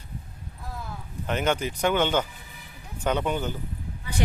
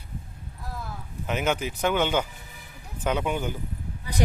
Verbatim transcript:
ఏం కాదు ఇటు సైడ్ కూడా వెళ్ళరా చాలా పనులు చల్లు